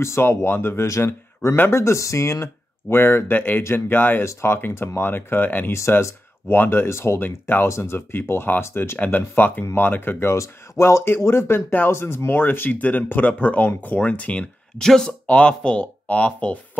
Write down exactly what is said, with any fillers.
who saw WandaVision, remember the scene where the agent guy is talking to Monica and he says Wanda is holding thousands of people hostage, and then fucking Monica goes, well, it would have been thousands more if she didn't put up her own quarantine. Just awful, awful